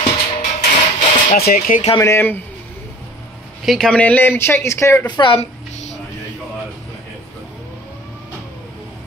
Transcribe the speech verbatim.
That's it, keep coming in. Keep coming in, Liam, check he's clear at the front. Uh, yeah, you got that.